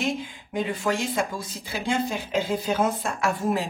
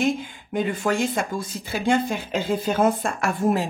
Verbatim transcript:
Mais le foyer, ça peut aussi très bien faire référence à vous-même.